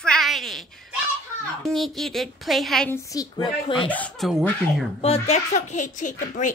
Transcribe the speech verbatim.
Friday. I need you to play hide and seek real quick. I'm still working here. Well, that's okay. Take a break.